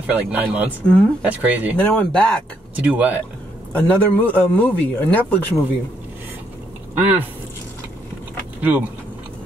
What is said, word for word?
For like nine months? Mm-hmm. That's crazy. Then I went back. To do what? Another mo a movie, a Netflix movie. Mm. Dude,